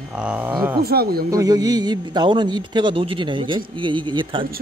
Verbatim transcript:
아. 고수하고 연결. 그럼 이, 이 나오는 이 밑에가 노즐이네 이게? 그렇지. 이게 이게 이게 다. 그렇죠.